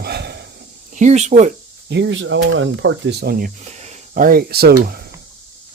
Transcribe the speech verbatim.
here's what, here's, I want to impart this on you. All right, so